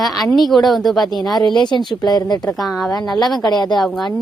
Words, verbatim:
அண்ணி கூட வந்து பாத்தீங்கன்னா ரிலேஷன்ஷிப்ல இருந்துட்டு இருக்கான். அவன் நல்லவன் கிடையாது. அவங்க அண்ணி